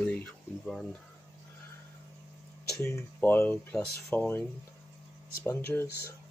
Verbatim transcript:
We run two Bio Plus Fine sponges,